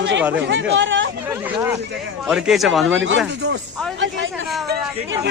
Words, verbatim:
गर्दै हुनुहुन्छ। अरू केही छ भन्नु पर्ने कुरा?